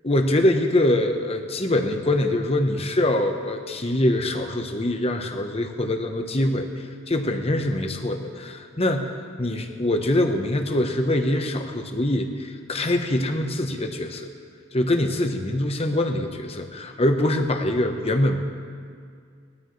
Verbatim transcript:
我觉得一个呃基本的观点就是说，你是要呃提这个少数族裔，让少数族裔获得更多机会，这个本身是没错的。那你，我觉得我们应该做的是为这些少数族裔开辟他们自己的角色，就是跟你自己民族相关的这个角色，而不是把一个原本